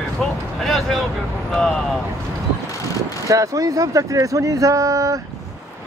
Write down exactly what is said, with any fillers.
어? 안녕하세요, 별풍입니다. 자, 손인사 부탁드려요. 손인사.